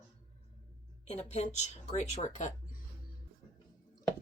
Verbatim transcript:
In a pinch, great shortcut.